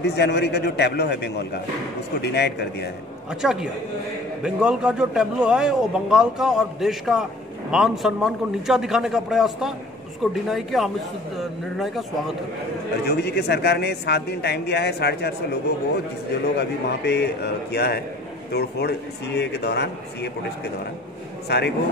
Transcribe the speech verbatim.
बीस जनवरी का जो टैब्लो है बंगाल का, उसको डिनाइड कर दिया है। अच्छा किया। बंगाल का जो टैब्लो है वो बंगाल का और देश का मान सम्मान को नीचा दिखाने का प्रयास था, उसको डिनाई किया। हम इस निर्णय का स्वागत करते हैं। योगी जी की सरकार ने सात दिन टाइम दिया है साढ़े चार सौ लोगों को, जिस जो लोग अभी वहाँ पे किया है तोड़फोड़ सीए के दौरान, सीए प्रोटेस्ट के दौरान, सारे को